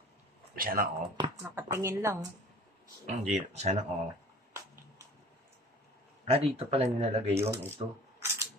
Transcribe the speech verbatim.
Sana all. Nakatingin lang. Hindi, sana all. Ah, dito pala nilalagay yun. Ito.